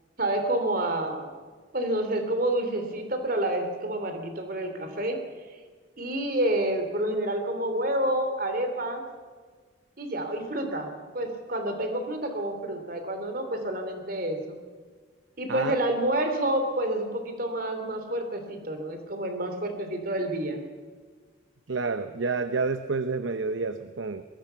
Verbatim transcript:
Sabe como a, pues no sé, es como dulcecito, pero a la vez es como amarguito por el café. Y eh, por lo general como huevo, arepa y ya, y fruta. Pues cuando tengo fruta como fruta y cuando no, pues solamente eso. Y pues el Ah, almuerzo, pues es un poquito más, más fuertecito, ¿no? Es como el más fuertecito del día. claro, ya, ya después de mediodía, supongo.